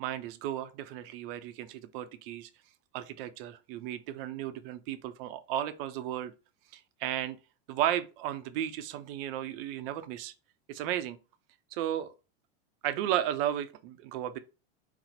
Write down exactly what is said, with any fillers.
mind is Goa, definitely, where you can see the Portuguese architecture. You meet different new different people from all across the world, and the vibe on the beach is something you know you, you never miss. It's amazing. So I do li- I love it, Goa.